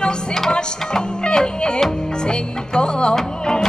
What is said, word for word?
Não se mostre sem